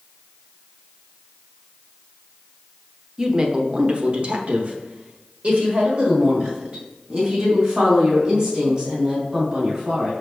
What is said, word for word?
You'd make a wonderful detective if you had a little more method, if you didn't follow your instincts and that bump on your forehead.